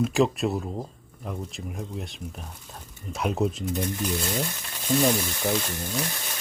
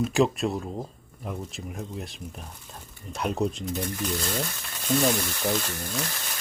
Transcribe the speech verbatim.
본격적으로 아구찜을 해보겠습니다. 달궈진 냄비에 콩나물을 깔고